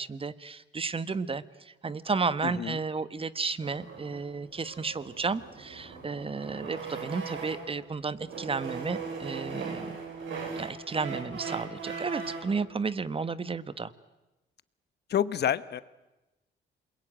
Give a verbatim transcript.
Şimdi düşündüm de, hani, Hı tamamen, hı. eee, o iletişimi, eee, kesmiş olacağım, eee, ve bu da benim tabii, eee, bundan etkilenmemi, eee, ya, etkilenmememi sağlayacak. Evet, bunu yapabilirim, olabilir bu da. Çok güzel. E